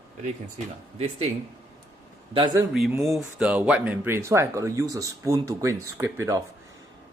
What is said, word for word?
Whether you can see now. This thing doesn't remove the white membrane, so I got to use a spoon to go and scrape it off.